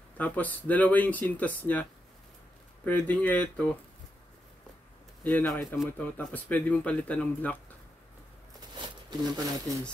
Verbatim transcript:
Tapos, dalawa yung sintas niya. Pwedeng ito. Ayan, nakita mo to. Tapos, pwede mong palitan ng black. Tingnan pa natin isa.